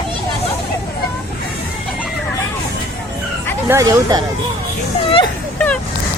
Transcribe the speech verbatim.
લો જે ઉતારો